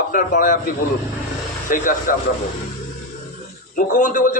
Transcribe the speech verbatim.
আপনার পাড়ায় আপনি বলুন, সেই কাজটা আমরা বলব। মুখ্যমন্ত্রী বলছে